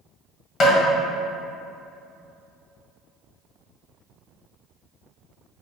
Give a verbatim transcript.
(no speech)